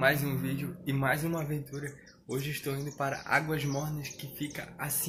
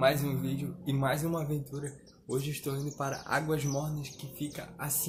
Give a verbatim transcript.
Mais um vídeo e mais uma aventura. Hoje estou indo para Águas Mornas, que fica assim.